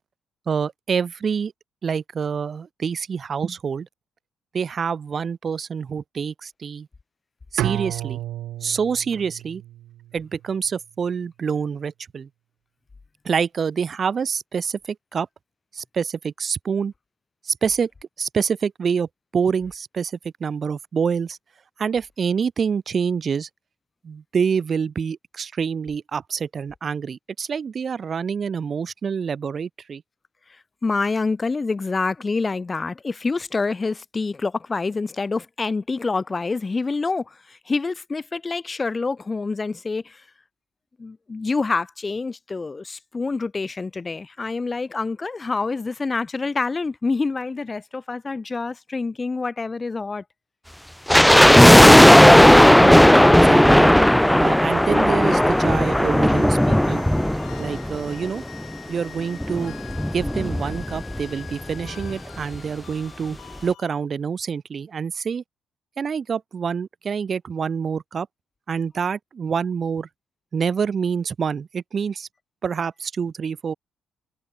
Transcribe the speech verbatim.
uh, every like uh, desi household, they have one person who takes tea seriously, so seriously it becomes a full blown ritual. Like uh, they have a specific cup, specific spoon, specific specific way of pouring, specific number of boils, and if anything changes, they will be extremely upset and angry. It's like they are running an emotional laboratory. My uncle is exactly like that. If you stir his tea clockwise instead of anti clockwise, he will know. He will sniff it like Sherlock Holmes and say, "You have changed the spoon rotation today." I am like, "Uncle, how is this a natural talent?" Meanwhile, the rest of us are just drinking whatever is hot. Exactly. And then there is the chai tolerance people. Like, uh, you know, you're going to give them one cup, they will be finishing it, and they are going to look around innocently and say, "Can I get one? Can I get one more cup?" And that one more never means one. It means perhaps two, three, four.